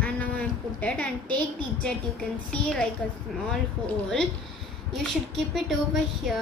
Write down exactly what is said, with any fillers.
and now I put it and take the jet. You can see like a small hole. You should keep it over here.